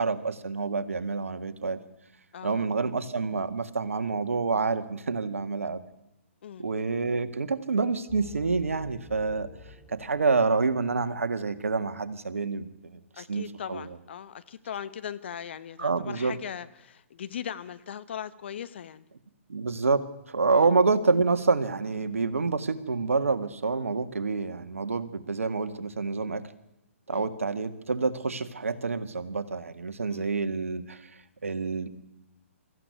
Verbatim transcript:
عرف أصلًا إن هو بقى بيعملها وأنا بقيت واقف، رغم من آه. غير ما أصلًا ما ما أفتح معاه الموضوع وهو عارف إن أنا اللي عاملها قبله. إمم. وكان كابتن بقى له سنين السنين يعني، فكانت حاجة رهيبة إن أنا أعمل حاجة زي كده مع حد سابقني ب بسنين أكيد طبعًا، صحوبية. آه، أكيد طبعًا كده أنت يعني آه تعتبر بالضبط. حاجة جديدة عملتها وطلعت كويسة يعني. بالضبط، هو إمم. موضوع التمرين أصلًا يعني بيبان بسيط من برّه، بس هو الموضوع كبير، يعني الموضوع بيبقى زي ما قُلت مثلًا نظام أكل إمم. اتعودت عليه، بتبدأ تخش في حاجات تانية بتضبّطها، يعني مثلًا إمم. زي ال ال